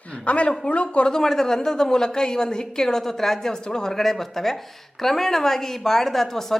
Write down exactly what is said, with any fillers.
ಆಮೇಲೆ ಹುಳು ಕೊರೆದು ಮಾಡಿದ ರಂಧ್ರದ ಮೂಲಕ ಈ ಒಂದು ಹಿಕ್ಕೆಗಳು ಅಥವಾ ತ್ಯಾಜ್ಯ ವಸ್ತುಗಳು ಹೊರಗಡೆ ಬರ್ತವೆ. ಕ್ರಮೇಣವಾಗಿ ಈ ಬಾಡಿದ ಅಥವಾ